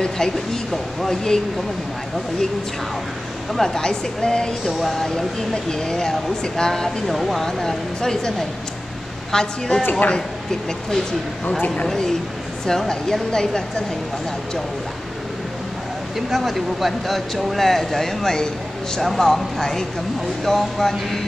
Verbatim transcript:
睇個 eagle 嗰個鷹咁啊，同埋嗰個鷹巢咁啊，解釋咧呢度啊有啲乜嘢啊好食啊，邊度好玩啊咁，所以真係下次咧我哋極力推薦。好值得！我哋上嚟欣麗咧，真係要揾阿 Jo 啦。點解我哋會揾到阿 Jo 咧？就係因為上網睇咁好多關於